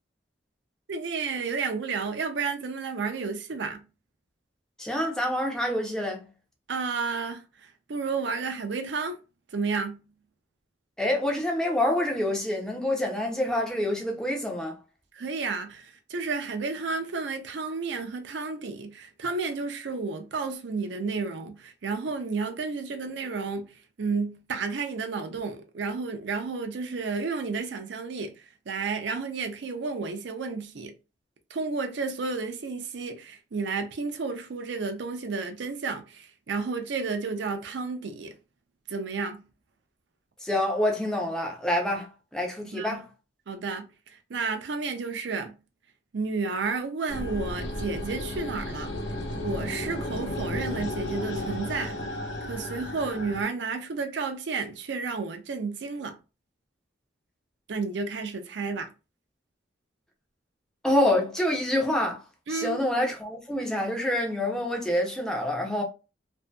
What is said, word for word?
最近有点无聊，要不然咱们来玩个游戏吧？行啊，咱玩啥游戏嘞？啊，不如玩个海龟汤，怎么样？哎，我之前没玩过这个游戏，能给我简单介绍下这个游戏的规则吗？可以啊，就是海龟汤分为汤面和汤底。汤面就是我告诉你的内容，然后你要根据这个内容，嗯，打开你的脑洞，然后然后就是运用你的想象力来，然后你也可以问我一些问题，通过这所有的信息，你来拼凑出这个东西的真相，然后这个就叫汤底，怎么样？行，我听懂了，来吧，来出题吧。好的，那汤面就是女儿问我姐姐去哪儿了，我矢口否认了姐姐的存在，可随后女儿拿出的照片却让我震惊了。那你就开始猜吧。哦，就一句话。行，那嗯我来重复一下，就是女儿问我姐姐去哪儿了，然后